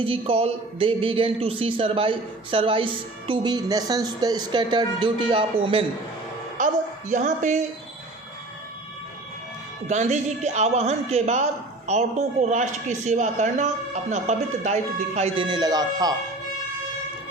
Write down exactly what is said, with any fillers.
call, they began to see service to be nations the scattered duty of women. अब यहाँ पे गांधी जी के आह्वान के बाद औरतों को राष्ट्र की सेवा करना अपना पवित्र दायित्व दिखाई देने लगा था।